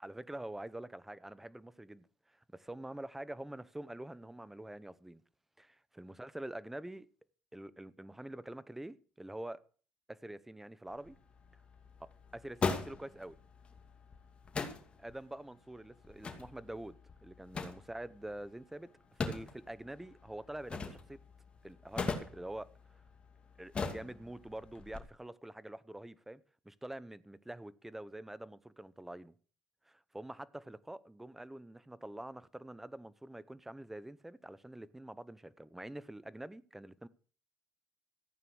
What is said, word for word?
على فكره هو عايز اقول لك على حاجه، انا بحب المصري جدا، بس هم عملوا حاجه هم نفسهم قالوها ان هم عملوها يعني قاصدين. في المسلسل الاجنبي ال- ال- المحامي اللي بكلمك عليه اللي هو آسر ياسين يعني في العربي. اه آسر ياسين مثله كويس قوي. ادم بقى منصور اللي اس- اللي اسمه احمد داوود اللي كان مساعد آه، زين ثابت في ال- في الاجنبي هو طالع بنفس شخصيه الهارد فكر اللي هو جامد موت، وبرضه بيعرف يخلص كل حاجه لوحده، رهيب فاهم، مش طالع مت- متلهوج كده وزي ما ادم منصور كانوا مطلعينه. فهم حتى في لقاء جم قالوا ان احنا طلعنا اخترنا ان ادم منصور ما يكونش عامل زي زين ثابت علشان الاتنين مع بعض مش هيركبوا، مع ان في الاجنبي كان الاتنين